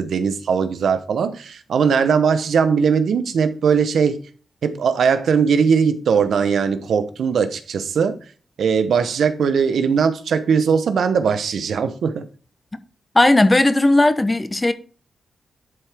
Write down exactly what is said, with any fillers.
Deniz, hava güzel falan. Ama nereden başlayacağımı bilemediğim için hep böyle şey, hep ayaklarım geri geri gitti oradan, yani korktum da açıkçası. Ee, başlayacak böyle elimden tutacak birisi olsa ben de başlayacağım. Aynen böyle durumlarda bir şey